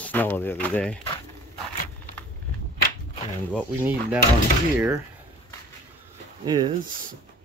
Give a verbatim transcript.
snow the other day. And what we need down here is